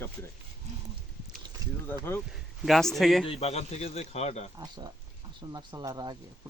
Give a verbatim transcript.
গাছ থেকে বাগান থেকে যে খাওয়াটা আসা আসল নাকসালার আগে